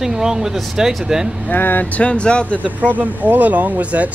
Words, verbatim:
Something wrong with the stator then, and turns out that the problem all along was that